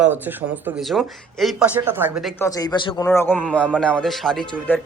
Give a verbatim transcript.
হচ্ছে সমস্ত কিছু। এই পাশেটা থাকবে, দেখতে পাচ্ছ এই পাশে কোনো রকম মানে আমাদের শাড়ি চুড়িদার